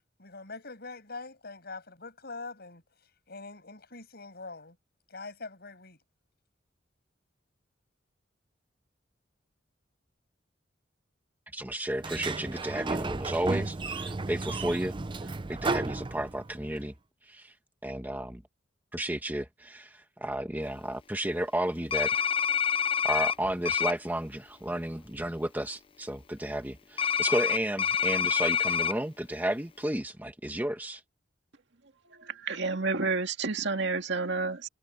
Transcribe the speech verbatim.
We're going to make it a great day. Thank God for the book club and, and in, increasing and growing. Guys, have a great week. Thanks so much, Sherry. Appreciate you. Good to have you as always. Grateful for you. Great to have you as a part of our community. And um, appreciate you. Uh, yeah, I appreciate all of you that are on this lifelong learning journey with us. So good to have you. Let's go to A M. A M, just saw you come in the room. Good to have you. Please, Mike is yours. A M Rivers, Tucson, Arizona.